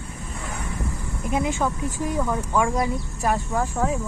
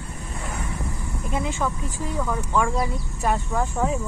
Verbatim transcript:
এখানে সবকিছুই অর্গানিক চাষবাস হয় এবং